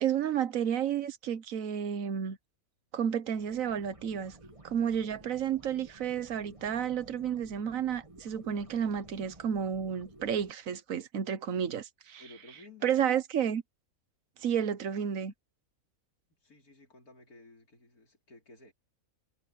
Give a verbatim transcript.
Es una materia y es que, que mm, competencias evaluativas. Como yo ya presento el ICFES ahorita el otro fin de semana, se supone que la materia es como un pre-ICFES, pues, entre comillas. ¿El otro fin Pero de? ¿sabes qué? Sí, el otro fin de... Sí, sí, sí, cuéntame qué, qué, qué, qué- qué sé.